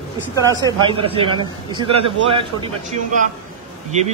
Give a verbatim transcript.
इसी तरह से भाई तरफ से गाने, इसी तरह से वो है छोटी बच्चियों का, ये भी